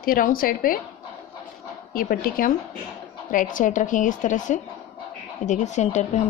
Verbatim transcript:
फिर round side पे ये पट्टी के हम राइट साइड रखेंगे इस तरह से। ये देखिए सेंटर पे हम